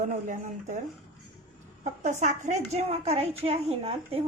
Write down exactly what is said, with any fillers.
बनवल्यानंतर फक्त साखरेत जेव्हा करायची आहे ना तेव्हा